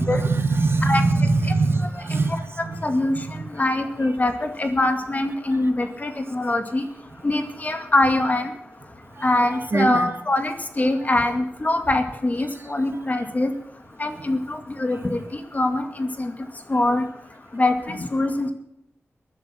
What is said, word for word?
And if India some solution like rapid advancement in battery technology, lithium ion and uh, Mhm. solid state and flow batteries, falling prices and improved durability, government incentives for battery storage